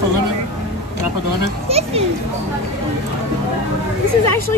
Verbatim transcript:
The limit? Not the limit? This is, this is actually